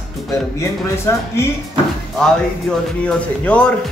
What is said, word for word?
súper bien gruesa. Y ay, Dios mío, señor,